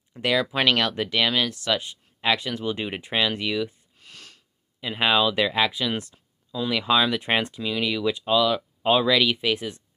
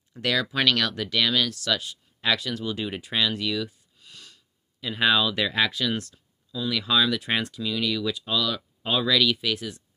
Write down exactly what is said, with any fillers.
They are pointing out the damage such actions will do to trans youth, and how their actions only harm the trans community, which all, already faces